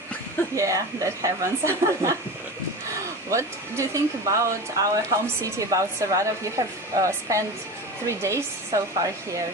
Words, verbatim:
Yeah, that happens. What do you think about our home city, about Saratov? You have uh, spent three days so far here.